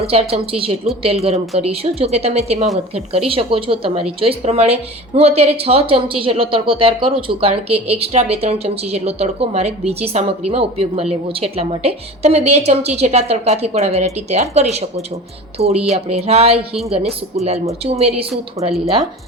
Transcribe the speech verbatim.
ચાર ચમચી જેટલું તેલ ગરમ કરીશું. જો કે તમે તેમાં વધઘટ કરી શકો છો તમારી ચોઈસ પ્રમાણે. હું અત્યારે છ ચમચી જેટલો તડકો તૈયાર કરું છું, કારણ કે એક્સ્ટ્રા બે ત્રણ ચમચી જેટલો તડકો મારે બીજી સામગ્રીમાં ઉપયોગમાં લેવો છે, એટલા માટે તમે બે ચમચી જેટલા તડકાથી પણ આ વેરાયટી તૈયાર કરી શકો છો. થોડી આપણે રાઈ, હિંગ અને સૂકું લાલ મરચું ઉમેરીશું, થોડા લીલા